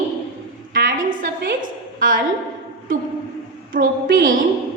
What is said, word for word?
adding suffix al to propane